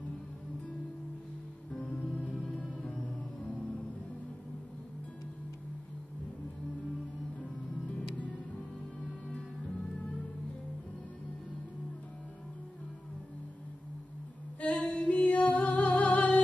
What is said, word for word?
En mi